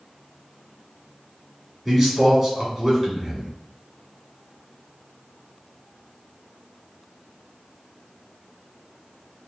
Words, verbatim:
These thoughts uplifted him.